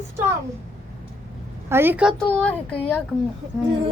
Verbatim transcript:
Там. А яка то логіка, як?